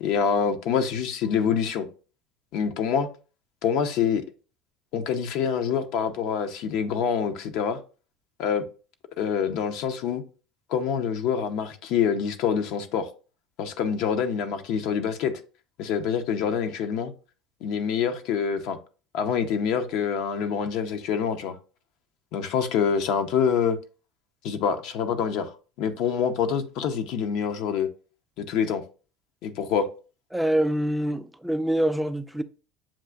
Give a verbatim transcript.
Et heu, pour moi, c'est juste c'est de l'évolution. Mmh, pour moi pour moi, c'est on qualifierait un joueur par rapport à s'il est grand et cetera, heu heu, dans le sens où comment le joueur a marqué, heu, l'histoire de son sport. Parce que comme Jordan, il a marqué l'histoire du basket, mais ça veut pas dire que Jordan actuellement, il est meilleur que enfin, avant il était meilleur qu'un LeBron James actuellement, tu vois? Donc je pense que c'est un peu, heu, je sais pas, je saurais pas comment dire. Mais pour moi, pour toi pour toi, c'est qui le meilleur joueur de de tous les temps? Et pourquoi? Hem, le meilleur joueur de tous les